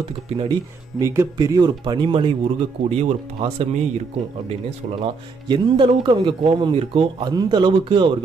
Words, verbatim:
துன்பத்துக்கு பின்னாடி மிகப்பெரிய ஒரு பனிமலை உருகக்கூடிய ஒரு பாசமே இருக்கும் அப்படின்னே சொல்லலாம். எந்த அளவுக்கு அவங்க கோபம் இருக்கோ அந்த அளவுக்கு அவர்கள்